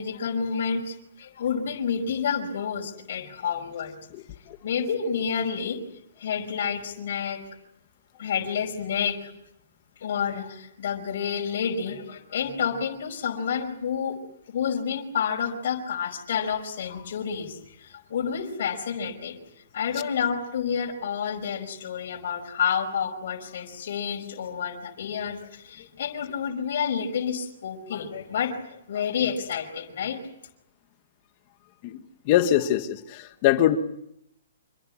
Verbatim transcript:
Magical moments would be meeting a ghost at Hogwarts. Maybe nearly headlights neck, headless neck, or the grey lady, and talking to someone who who's been part of the castle of centuries would be fascinating. I would love to hear all their story about how Hogwarts has changed over the years, and it would be a little spooky but very exciting, right? Yes, yes, yes, yes. That would